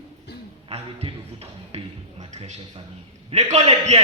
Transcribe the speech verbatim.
Arrêtez de vous tromper, ma très chère famille. L'école est bien.